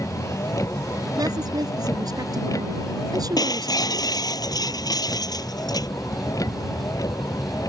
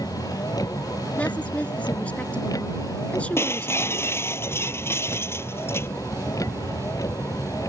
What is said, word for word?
Master Smith is a respectable one, as you will respect.